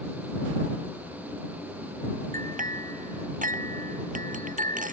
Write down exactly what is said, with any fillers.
(no speech)